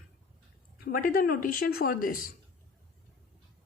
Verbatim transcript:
What is the notation for this?